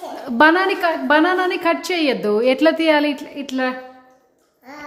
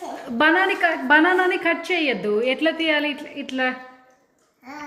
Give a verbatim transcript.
Banana బనానాని cut చేయొద్దు. ఎట్లా తీయాలి? ఇట్లా ఇట్లా